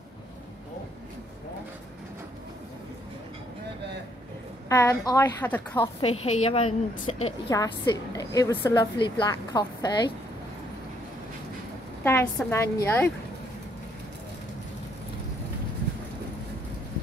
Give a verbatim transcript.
Um, I had a coffee here, and it, yes, it, it was a lovely black coffee. There's the menu.